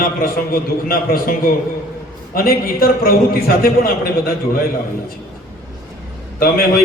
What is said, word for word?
પ્રસંગો, દુઃખના પ્રસંગો અને ઇતર પ્રવૃત્તિ સાથે પણ આપણે બધા જોડાયેલા હોઈએ છીએ. તમે હોય